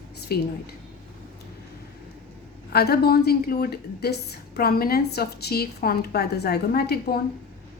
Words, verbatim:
sphenoid. Other bones include this prominence of cheek formed by the zygomatic bone,